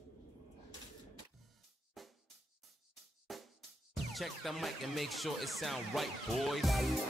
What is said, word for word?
Check the mic and make sure it sound right, boys.